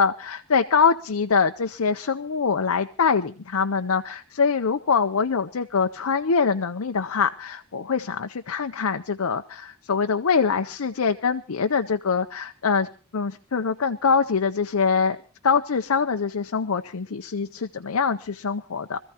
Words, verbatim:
对高级的这些生物来带领他们呢？所以如果我有这个穿越的能力的话，我会想要去看看这个所谓的未来世界跟别的这个呃嗯，比如说更高级的这些高智商的这些生活群体是是怎么样去生活的。